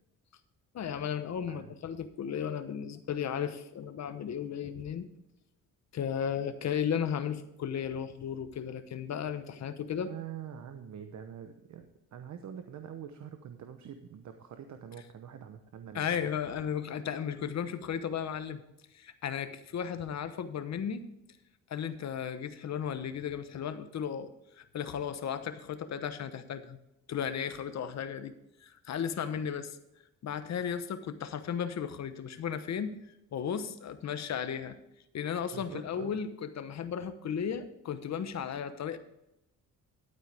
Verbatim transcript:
لا يا عم، أنا من أول ما دخلت الكلية وأنا بالنسبة لي عارف أنا بعمل إيه وجاي منين. ك... ك اللي أنا هعمله في الكلية اللي هو حضور وكده، لكن بقى الامتحانات يا وكده. عمي ده انا انا عايز اقول لك ان انا اول شهر كنت بمشي ده بخريطه، كان هو كان واحد عملها لنا الامتحان. ايوه انا انت مش كنت بمشي بخريطه بقى يا معلم. انا ك- في واحد انا عارفه اكبر مني، قال لي انت جيت حلوان ولا إيه؟ جيت جابت حلوان، قلت له اه. قال لي خلاص هبعت لك الخريطه بتاعتها عشان هتحتاجها. قلت له يعني ايه خريطه واحتاجها دي؟ قال لي اسمع مني بس. بعتها لي يا اسطى، كنت حرفيا بمشي بالخريطه بشوف انا فين وابص اتمشى عليها. لان انا اصلا في بالظبط اه. الاول كنت لما احب اروح الكليه كنت بمشي على طريق